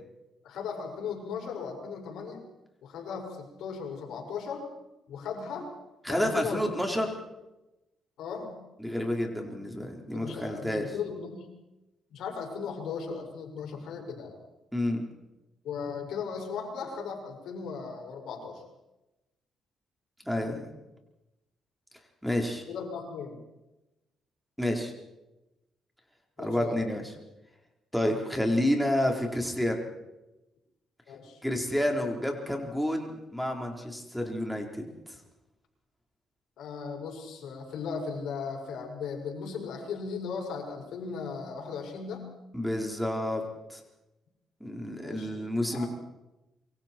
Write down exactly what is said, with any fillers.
خدها في ألفين واتناشر وألفين وتمانية وخدها في ستاشر وسبعتاشر وخدها خدها في ألفين واتناشر. اه دي غريبة جدا بالنسبة لي، دي ما تخيلتهاش. مش عارف ألفين وحداشر ألفين واتناشر حاجة كده. امم وكده ناقص واحدة خدها في ألفين وأربعتاشر. ايوه ماشي كده بتاع اتنين. ماشي أربعة اتنين يا باشا. طيب خلينا في كريستيانو. ماشي كريستيانو جاب كام جون مع مانشستر يونايتد؟ آه بص في ال في ال في بالموسم الأخير ليه اللي هو سنة ألفين وواحد وعشرين ده بالظبط. الموسم